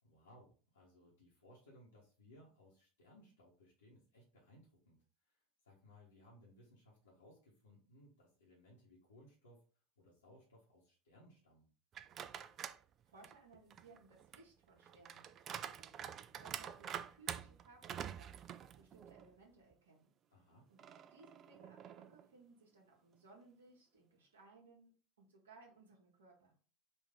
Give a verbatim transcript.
Wow, also die Vorstellung, dass wir aus Sternstaub bestehen, ist echt beeindruckend. Sag mal, wie haben denn Wissenschaftler herausgefunden, dass Elemente wie Kohlenstoff oder Sauerstoff aus Sternen stammen? Forscher analysierten das Licht von Sternen, um physische Farbveränderungen bestimmter Elemente erkennen. Aha, Diese Fingerabdrücke finden sich dann auch im Sonnenlicht, in Gesteinen und sogar in unserem Körper.